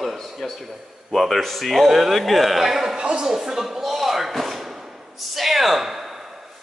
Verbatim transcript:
this yesterday. Well, they're seeing oh, it again. Oh, I have a puzzle for the blog. Sam!